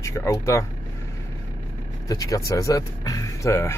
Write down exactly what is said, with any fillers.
auta tečka cé zet, to je